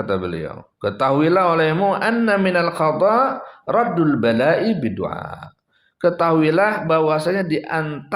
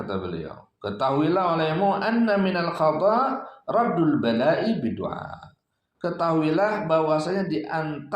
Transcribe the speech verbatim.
kata beliau, ketahuilah olehmu anna minal qada raddul bala'i bidu'a. Ketahuilah bahwasanya di antara